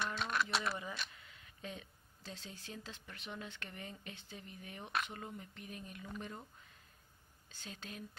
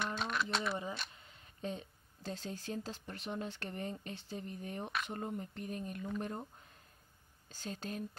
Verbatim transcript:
aro. Yo de verdad, eh, de seiscientas personas que ven este video, solo me piden el número setenta.